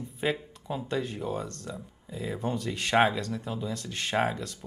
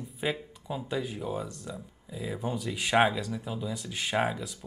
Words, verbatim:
infecto-contagiosa. É, vamos ver, Chagas, né? Tem uma doença de Chagas,